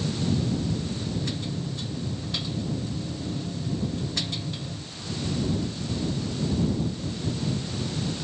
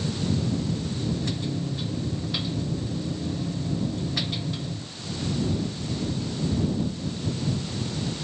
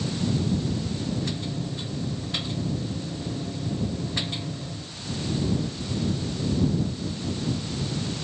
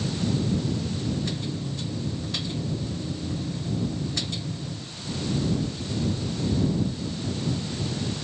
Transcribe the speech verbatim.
(no speech)